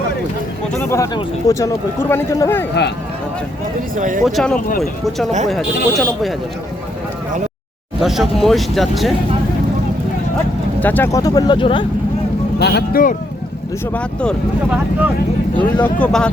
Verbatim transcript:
পঁচানব্বই কুরবানির জন্য ভাই? হ্যাঁ পঁচানব্বই পঁচানব্বই হাজার পঁচানব্বই হাজার দর্শক মহিষ যাচ্ছে। চাচা কত বললো জোড়া? বাহাত্তর দুশো বাহাত্তর দুই লক্ষ বাহাত্তর